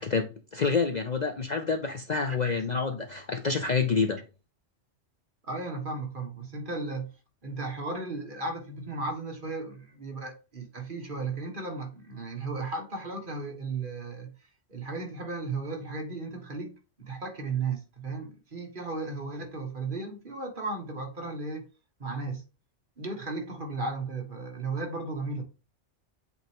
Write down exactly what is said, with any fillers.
كتاب في الغالب يعني، هو ده مش عارف، ده باحسّها هواية إن أنا أقعد أكتشف حاجات جديدة. أيوه أنا فاهمك، فاهمك، بس أنت ال أنت حوار ال القعدة في البيت منعزل ده شوية بيبقى قفيل شوية، لكن أنت لمّا يعني الهو حتى حلاوة الهو ال الحاجات اللي أنت بتحبها، الهوايات والحاجات دي، إن أنت بتخلّيك تحتك بالناس، أنت فاهم؟ في في هو هوايات بتبقى فردية، وفي هوايات طبعًا بتبقى أكترها اللي هي مع ناس، دي بتخلّيك تخرج للعالم كده، فالهوايات برضه جميلة.